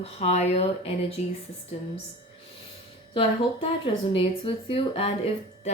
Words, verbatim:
higher energy systems. So I hope that resonates with you, and if that